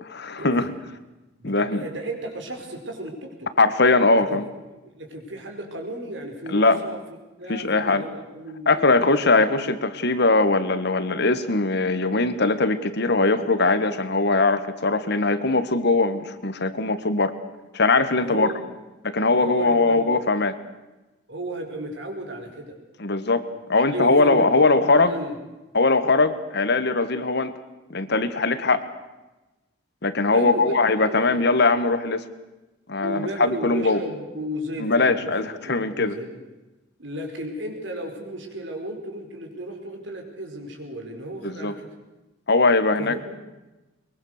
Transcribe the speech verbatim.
ده ده انت كشخص بتاخد التوك توك. حرفيا اه فاهم. لكن في حل قانوني يعني في لا قصه في لا مفيش اي حل. اخر هيخش هيخش التخشيبه ولا ال- ولا الاسم يومين ثلاثه بالكتير، وهيخرج عادي عشان هو يعرف يتصرف، لانه هيكون مبسوط جوه، مش مش هيكون مبسوط بره، عشان عارف ان انت بره، لكن هو جوه، هو هو هو جوه في امان. هو هيبقى متعود على كده. بالظبط. او انت، هو لو الرذيل هو لو خرج الرذيل هو لو خرج هيلاقي اللي رذيل هو انت، انت ليك ليك حق، لكن هو ايوه جوه ايوه هيبقى تمام، يلا يا عم روح الاسم، انا اصحابي وبياكل كلهم جوه، وبيشرب وزي بلاش، الفل. عايز اكتر من كده. وزي الفل. لكن انت لو في مشكله وانتوا انتوا الاثنين رحتوا، انت اللي هتتاذي مش هو، لان هو خد على بالظبط. كده. هو هيبقى هناك. فهو